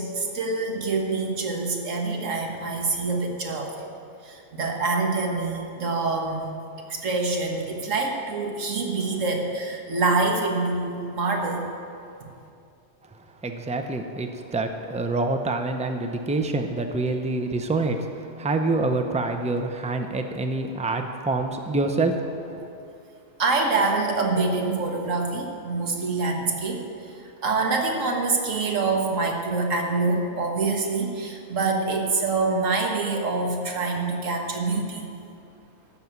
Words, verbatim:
still give me chills every time I see a picture of it. The anatomy, the um, expression, it's like to he breathed life into marble. Exactly, it's that uh, raw talent and dedication that really resonates. Have you ever tried your hand at any art forms yourself? I dabble a bit in photography, mostly landscape. Uh, nothing on the scale of Michelangelo, obviously, but it's uh, my way of trying to capture beauty.